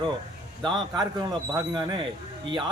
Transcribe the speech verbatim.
దా కార్యక్రమంలో భాగంగానే ఈ